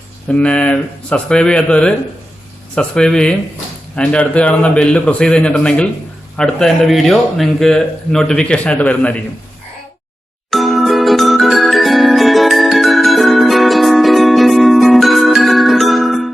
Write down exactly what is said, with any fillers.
പിന്നെ സബ്സ്ക്രൈബ് ചെയ്യാത്തവർ സബ്സ്ക്രൈബ് ചെയ്യും. അതിൻ്റെ അടുത്ത് കാണുന്ന ബെല്ല് പ്രസ് ചെയ്ത് കഴിഞ്ഞിട്ടുണ്ടെങ്കിൽ അടുത്ത എൻ്റെ വീഡിയോ നിങ്ങൾക്ക് നോട്ടിഫിക്കേഷനായിട്ട് വരുന്നതായിരിക്കും.